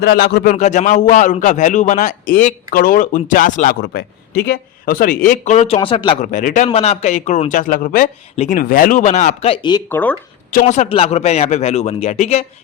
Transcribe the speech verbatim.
पंद्रह लाख रुपए उनका जमा हुआ और उनका वैल्यू बना एक करोड़ उनचास लाख रुपए, ठीक है, सॉरी एक करोड़ चौंसठ लाख रुपए। रिटर्न बना आपका एक करोड़ उनचास लाख रुपए, लेकिन वैल्यू बना आपका एक करोड़ चौंसठ लाख रुपए यहाँ पे वैल्यू बन गया, ठीक है।